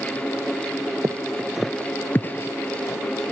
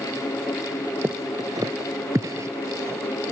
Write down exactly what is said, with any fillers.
(no speech)